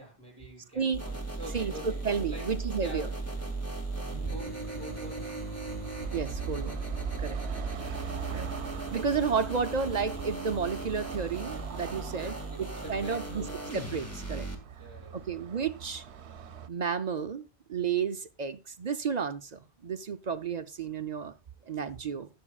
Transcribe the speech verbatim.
Yeah, maybe you can. See, see, So so tell me, like which is yeah, heavier? gold, gold water. Yes, cold water. Correct. Because in hot water, like if the molecular theory that you said, it It kind of separates. dis- separates, correct. Yeah, yeah. Okay, which mammal lays eggs? This you'll answer. This you probably have seen in your Nat Geo.